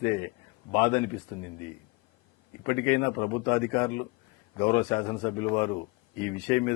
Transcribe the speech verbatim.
చూస్తే బాధ అనిపిస్తుంది. ఇప్పటికైనా ప్రభుత్వాధికారులు, గౌరవ శాసనసభ్యుల వారు ఈ విషయం మీద